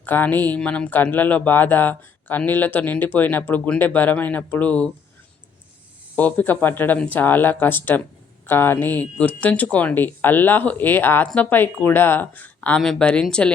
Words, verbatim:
కానీ మనం కళ్ళలో బాధ కన్నీళ్ళతో నిండిపోయినప్పుడు గుండె బరమైనప్పుడు ఓపిక పట్టడం చాలా కష్టం. కానీ గుర్తుంచుకోండి, అల్లాహ్ ఏ ఆత్మపై కూడా ఆమె భరించలే